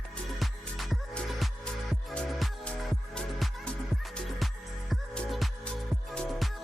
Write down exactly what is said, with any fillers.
(no speech)